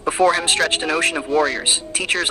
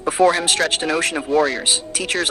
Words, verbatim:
Before him stretched an ocean of warriors, teachers,